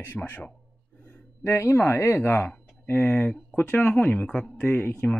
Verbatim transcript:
しましょう。で、今 A が、えー、こちらの方に向かっていきます。